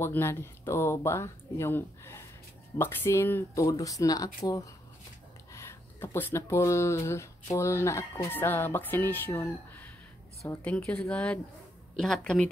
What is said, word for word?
Wag na dito ba yung vaccine, todos na ako. Tapos na full full na ako sa vaccination. So thank you God. Lahat kami